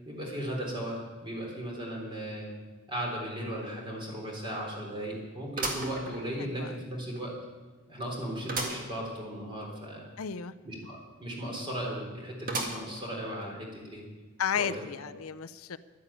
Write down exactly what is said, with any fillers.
بيبقى في غدا سوا، بيبقى في مثلًا قعدة بالليل والّا حاجة مثلًا ربع ساعة، عشر دقايق، ممكن يكون وقت قليل لكن في نفس الوقت إحنا أصلًا وشّنا في وش بعض طول النهار، أيوه. فمش م مش مأثّرة أوي، الحتّة دي مش مأثّرة أوي على حتّة إيه، وقت ال عادي يعني مش